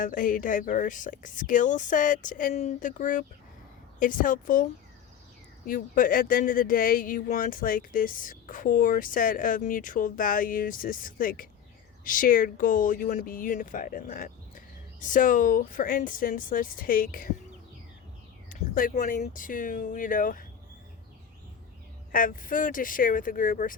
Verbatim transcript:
have a diverse like skill set in the group, it's helpful. You, but at the end of the day, you want like this core set of mutual values, this like shared goal. You want to be unified in that. So, for instance, let's take like wanting to, you know, have food to share with the group or something.